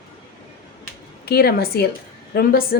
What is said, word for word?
கீரை மசியல் ரொம்ப சிம்